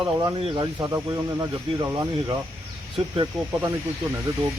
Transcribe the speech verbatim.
ਰੌਲਾ ਨਹੀਂ ਹੈਗਾ ਜੀ ਸਾਡਾ, ਕੋਈ ਉਹਨਾਂ ਨਾਲ ਜੱਦੀ ਰੌਲਾ ਨਹੀਂ ਹੈਗਾ। ਸਿਰਫ ਇੱਕ ਪਤਾ ਨਹੀਂ ਕੋਈ ਝੋਨੇ ਦੇ ਦੋ